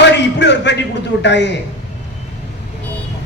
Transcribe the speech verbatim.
இப்படி ஒரு பேட்டி கொடுத்து விட்டாயே.